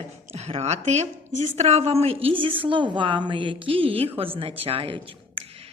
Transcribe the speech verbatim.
грати зі стравами і зі словами, які їх означають.